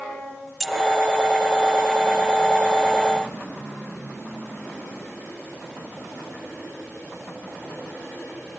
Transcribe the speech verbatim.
(no speech)